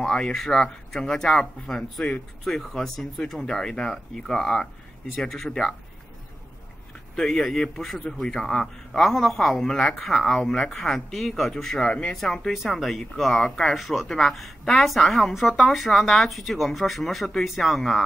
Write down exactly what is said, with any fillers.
啊，也是整个加二部分最最核心、最重点的一个啊一些知识点。对，也也不是最后一章啊。然后的话，我们来看啊，我们来看第一个就是面向对象的一个概述，对吧？大家想一下，我们说当时让大家去记个，我们说什么是对象啊？